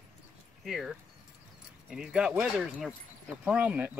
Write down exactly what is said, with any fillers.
here, and he's got withers and they're they're prominent, but